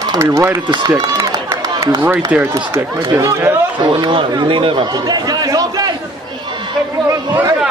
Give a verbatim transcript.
So you're right at the stick. You're right there at the stick. Might be a tad short. You lean over.